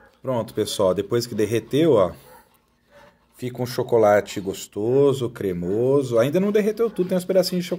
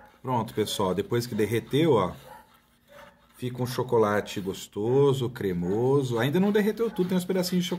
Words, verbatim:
Pronto, pessoal, depois que derreteu, ó, fica um chocolate gostoso, cremoso. Ainda não derreteu tudo, tem uns pedacinhos de chocolate.